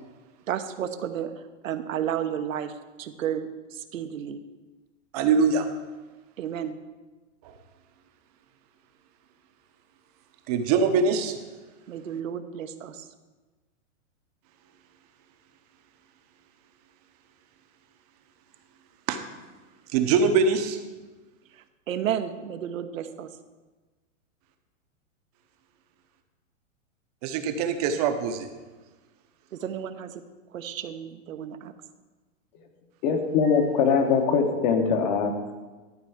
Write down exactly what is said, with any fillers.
That's what's going to um, allow your life to go speedily. Alléluia. Amen. Que Dieu nous bénisse. May the Lord bless us. Que Dieu nous bénisse. Amen. May the Lord bless us. Est-ce que quelqu'un a une question à poser? Does anyone has a question they want to ask? Yes, ma'am. Could I have a question to ask?